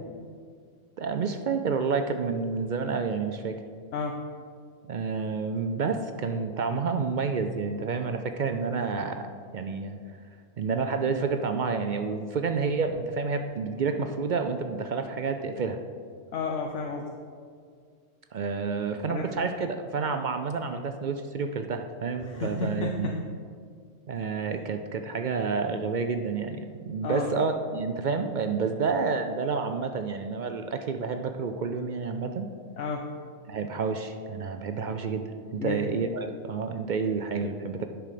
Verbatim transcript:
آه، مش فاكر والله، كان من زمان قوي يعني مش فاكر. اه آه، بس كان طعمها مميز يعني، انت فاهم، انا فاكر ان انا يعني ان انا لحد دلوقتي فاكر طعمها يعني. والفكره ان هي انت فاهم، هي بتجيلك مفروده وانت بتدخلها في حاجه تقفلها. اه اه فاهم قصدي. آه، فانا ما كنتش عارف كده، فانا عم- عامه عملتها سندوتش سوري وكلتها، فاهم، ف ف- يعني آه، كانت كانت حاجه غبيه جدا يعني. بس اه اه يعني انت فاهم، بس ده ده لو عامه يعني، انما الاكل اللي بحب اكله كل يوم يعني عامه اه هيبقى حواوشي. انا بحب الحواوشي جدا. انت جدا. ايه رايك؟ اه انت ايه الحاجه اللي بتحب تاكلها؟